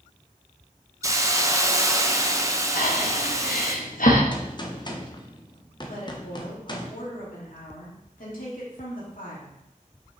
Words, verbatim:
Let it boil a quarter of an hour, then take it from the fire.